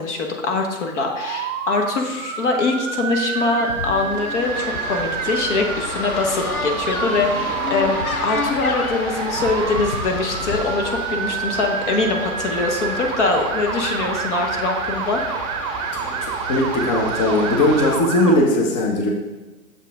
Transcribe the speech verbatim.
çalışıyorduk Arthur'la. Arthur'la ilk tanışma anları çok komikti. Shrek üstüne basıp geçiyordu ve e, Arthur'u aradığınızı mı söylediniz demişti. Ona çok gülmüştüm. Sen eminim hatırlıyorsundur da ne düşünüyorsun Arthur hakkında? Evet, bir karakter. Bir de olacaksın, sen melek seslendirip